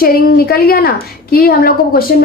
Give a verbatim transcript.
sharing निकल गया ना कि हम लोग को क्वेश्चन